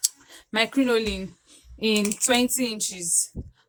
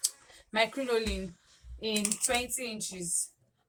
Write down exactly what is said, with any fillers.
microlin in twenty inches